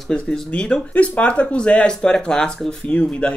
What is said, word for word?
coisas que eles lidam. E Spartacus é a história clássica do filme, da